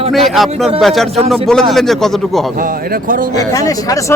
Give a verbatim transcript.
আপনি আপনার বেচার জন্য বলে দিলেন যে কতটুকু হবে। এটা খরচ এখানে